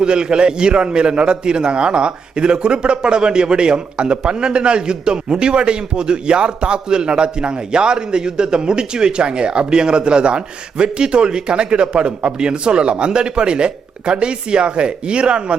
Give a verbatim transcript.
தாக்குதல்களை ஈரான் மேல நடத்தி இருந்தாங்க. ஆனா இதுல குறிப்பிடப்பட வேண்டிய விடயம், அந்த பன்னெண்டு நாள் யுத்தம் முடிவடையும் போது யார் தாக்குதல் நடத்தினாங்க, யார் இந்த யுத்தத்தை முடிச்சு வச்சாங்க அப்படிங்கிறதுல தான் வெற்றி தோல்வி கணக்கிடப்படும் அப்படின்னு சொல்லலாம். அந்த அடிப்படையில் கடைசியாக ஈரான்